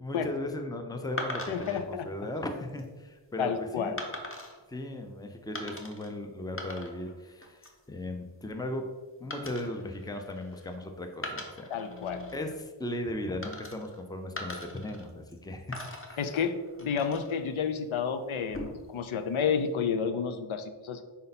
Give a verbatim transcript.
Muchas bueno. veces no, no sabemos lo que tenemos, ¿verdad? Pero Tal pues, cual. Sí, sí, México es, es un muy buen lugar para vivir. Eh, sin embargo, muchos de los mexicanos también buscamos otra cosa. O sea, Tal cual. Es ley de vida, ¿no? Que estamos conformes con lo que tenemos, así que... Es que, digamos que yo ya he visitado eh, como Ciudad de México y he ido a algunos lugarcitos así